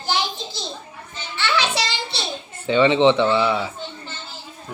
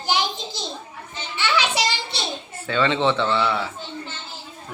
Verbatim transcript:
సెవెన్కి పోతావా?